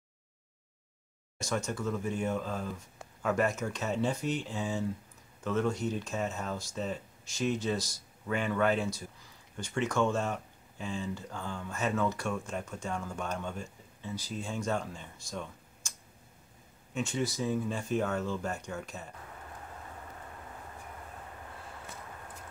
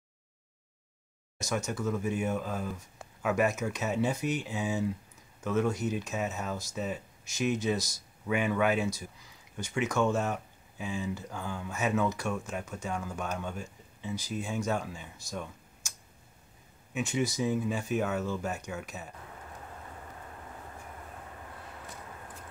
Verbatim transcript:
So I took a little video of our backyard cat Neffy and the little heated cat house that she just ran right into. It was pretty cold out, and um, I had an old coat that I put down on the bottom of it, and she hangs out in there. So, introducing Neffy, our little backyard cat.